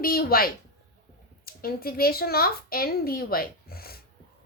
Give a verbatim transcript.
dy, integration of n dy.